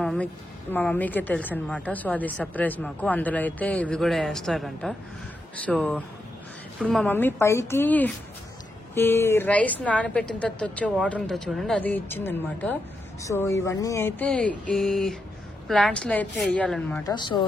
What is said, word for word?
Mummy మా మమ్మీకే తెలుసు అనమాట. సో అది సర్ప్రైజ్ మాకు. అందులో అయితే ఇవి కూడా వేస్తారంట. సో ఇప్పుడు మా మమ్మీ పైకి ఈ రైస్ నానబెట్టిన తర్వాత వచ్చే వాటర్ ఉంటుంది చూడండి, అది ఇచ్చిందనమాట. సో ఇవన్నీ అయితే ఈ ప్లాంట్స్లో అయితే వేయాలన్నమాట. సో